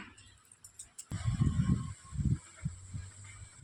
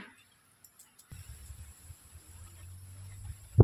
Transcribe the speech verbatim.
(no speech)